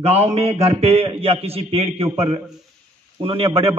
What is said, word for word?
गांव में घर पे या किसी पेड़ के ऊपर उन्होंने बड़े